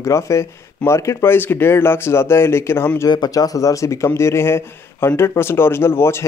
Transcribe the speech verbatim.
Graph है, market price की डेढ़ लाख से ज़्यादा है, लेकिन हम जो है पचास हज़ार से भी कम दे रहे हैं। हंड्रेड परसेंट ओरिजिनल वॉच है।